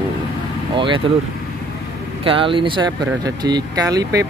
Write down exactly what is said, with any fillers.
Oke dulur, kali ini saya berada di Kali P P